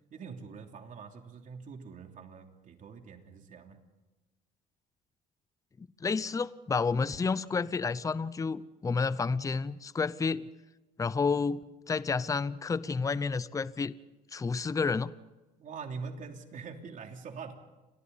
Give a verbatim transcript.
一定有主人房的嘛，是不是？就住主人房的给多一点，还是怎样呢？类似哦，吧，我们是用 square feet 来算哦，就我们的房间 square feet， 然后再加上客厅外面的 square feet，除四个人哦。哇，你们跟 square feet 来算？